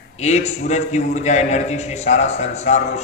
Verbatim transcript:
एक सूरज की ऊर्जा एनर्जी से सारा संसार रोशन